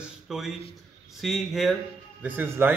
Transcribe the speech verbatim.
story. See here, this is line